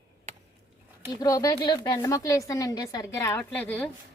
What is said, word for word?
ఈ గ్రో బ్యాగ్లో బెండ మొక్కలు వేస్తానండి, సరిగ్గా రావట్లేదు.